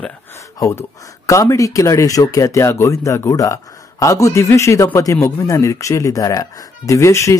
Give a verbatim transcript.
ಹೌದು, comedy Kiladi show ಖ್ಯಾತಿಯ ಗೋವಿಂದ ಗೌಡ ಹಾಗೂ ದಿವ್ಯಶ್ರೀ ದಂಪತಿ ಮಗುವಿನ ನಿರೀಕ್ಷೆಯಲ್ಲಿದ್ದಾರೆ. ದಿವ್ಯಶ್ರೀ